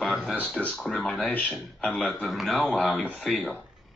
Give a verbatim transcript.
about this discrimination and let them know how you feel.